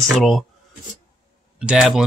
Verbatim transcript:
This little dabbling